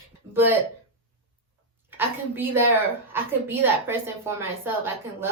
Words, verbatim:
But I can be there. I can be that person for myself. I can love